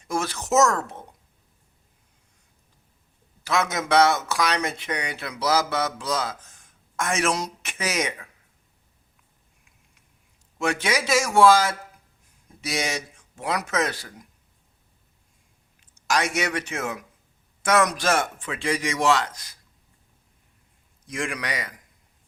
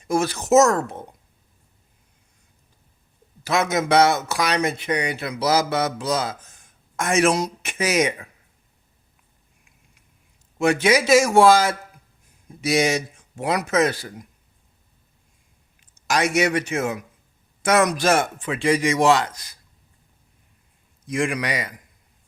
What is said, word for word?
It was horrible. Talking about climate change and blah, blah, blah. I don't care. What J J Watt did, one person, I give it to him. Thumbs up for J J Watts. You're the man.